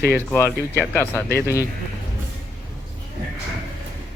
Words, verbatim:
Face quality ਵੀ check ਕਰ ਸਕਦੇ ਤੁਸੀਂ।